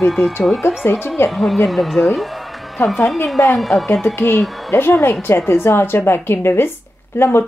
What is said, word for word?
vì từ chối cấp giấy chứng nhận hôn nhân đồng giới. Thẩm phán liên bang ở Kentucky đã ra lệnh trả tự do cho bà Kim Davis, là một